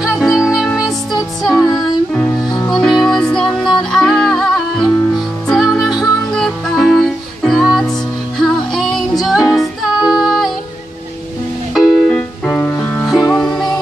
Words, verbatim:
I think they missed the time when it was them, not I. Tell their home goodbye. That's how angels die.